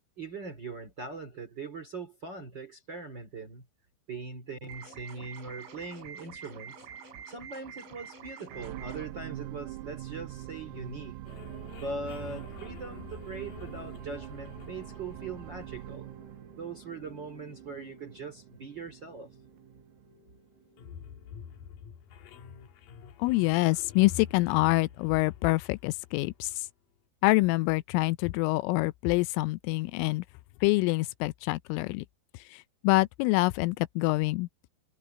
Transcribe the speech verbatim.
Even if you weren't talented, they were so fun to experiment in. Painting, singing, or playing instruments. Sometimes it was beautiful, other times it was, let's just say, unique. But freedom to create without judgment made school feel magical. Those were the moments where you could just be yourself. Oh, yes, music and art were perfect escapes. I remember trying to draw or play something and failing spectacularly. But we laughed and kept going.